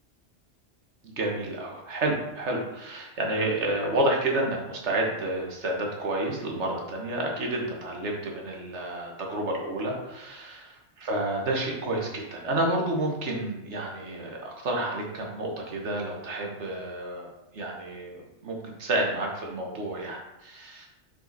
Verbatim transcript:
جميل أوي، حلو، حلو. يعني آآ واضح كده إنّك مستعد استعداد كويس للمرّة التانية، أكيد أنت اتعلّمت من ال التجربة الأولى، فده شيء كويس جدًا. أنا برضه ممكن يعني أقترح عليك كام نقطة كده لو تحب يعني ممكن تساعد معاك في الموضوع يعني.